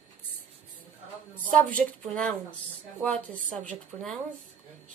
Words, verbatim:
Subject pronouns. What is subject pronouns?